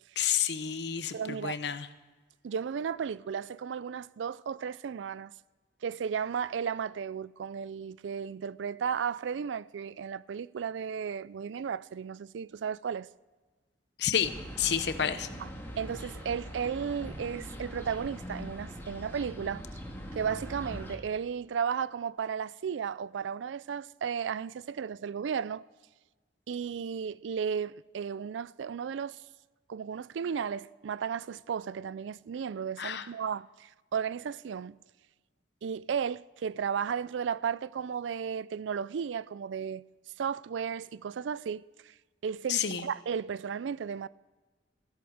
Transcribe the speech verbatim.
Sí, Pero súper mira, buena. yo me vi una película hace como algunas dos o tres semanas que se llama El Amateur, con el que interpreta a Freddie Mercury en la película de Bohemian Rhapsody. No sé si tú sabes cuál es. Sí, sí, sé cuál es. Entonces, él, él es el protagonista en una, en una película que básicamente él trabaja como para la C I A o para una de esas eh, agencias secretas del gobierno y le, eh, unos de, uno de los, como que unos criminales matan a su esposa, que también es miembro de esa misma organización, y él, que trabaja dentro de la parte como de tecnología, como de softwares y cosas así, él se encarga, Sí. él personalmente, de matar